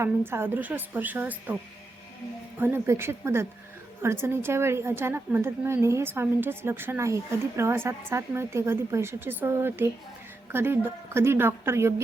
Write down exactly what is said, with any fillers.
स्वामींचा अदृश्य स्पर्श असतो. अनपेक्षित मदत. अडचणीच्या वेळी अचानक मदत मिळणे हे स्वामींचेच लक्षण आहे. कधी प्रवासात साथ मिळते, कधी पैशाची सोय होते, कधी कधी डॉक्टर योग्य